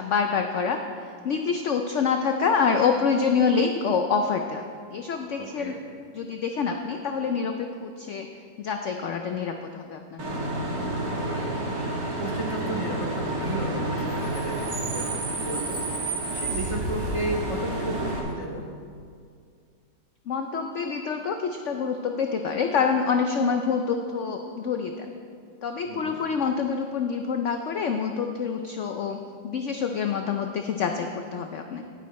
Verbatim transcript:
বারবার করা, নির্দিষ্ট উৎস না থাকা আর অপ্রয়োজনীয় লিঙ্ক ও অফার দেওয়া। এসব ওকে। দেখছেন যদি দেখেন আপনি তাহলে নিরপেক্ষ উৎসে যাচাই করাটা নিরাপদ হবে আপনার জন্য। পুষ্টির তথ্য নিরাপত্তা বিভিন্ন রকমের বিতর্ক দেখা যায়। সেই বিতর্ককে কতটুকু গুরুত্ব দেব? মন্তব্যে বিতর্ক কিছুটা গুরুত্ব পেতে পারে কারণ অনেক সময় ভুল তথ্য ধরিয়ে দেন। তবে হুম। পুরোপুরি মন্তব্যের উপর নির্ভর না করে মূল তথ্যের উৎস ও বিশেষজ্ঞের মতামত দেখে যাচাই করতে হবে আপনাকে।